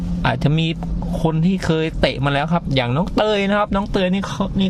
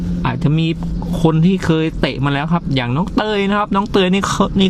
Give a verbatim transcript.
อาจจะมีคนที่เคยเตะมาแล้วครับอย่างน้องเตยนะครับน้องเตยนี่นี่